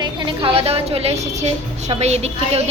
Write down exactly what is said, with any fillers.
এখানে খাওয়া দাওয়া চলে এসেছে, সবাই এদিক থেকে